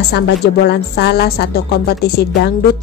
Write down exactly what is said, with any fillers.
sampai jebolan salah satu kompetisi dangdut